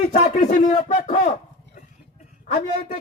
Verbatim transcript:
চাকরি নিরপেক্ষ আমি এই